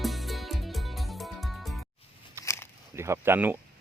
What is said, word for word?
สวัสดีครับจันนุ